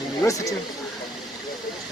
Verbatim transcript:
University